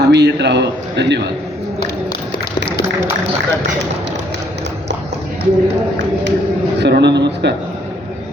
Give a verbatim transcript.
आम्ही येत राहू. धन्यवाद. सर्वांना नमस्कार.